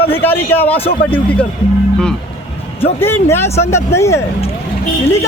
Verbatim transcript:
अधिकारी के आवासों पर ड्यूटी करते हैं, जो कि न्याय संगत नहीं है।